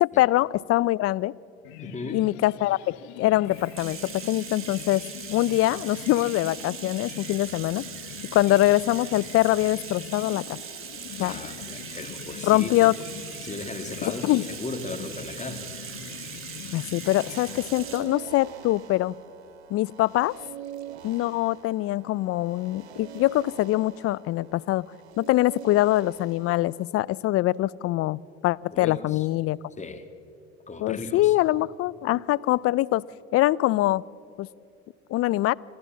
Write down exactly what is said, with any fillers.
Este perro estaba muy grande y Ujú. mi casa era peq era un departamento pequeñito, entonces, un día nos fuimos de vacaciones, un fin de semana, y cuando regresamos el perro había destrozado la casa. O sea, Ah, pero pues sí, rompió si lo dejan encerrado, seguro te va a romper la casa. Pues sí, pero, ¿sabes qué siento? No sé tú, pero mis papás no tenían como un y yo creo que se dio mucho en el pasado, no tenían ese cuidado de los animales, esa eso de verlos como parte de la Amigos, familia, como sí, como pues sí, perrijos. a lo mejor ajá, como perrijos. Eran como, pues, un animal